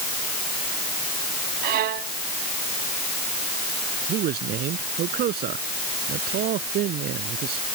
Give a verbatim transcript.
He was named Hokosa, a tall, thin man with a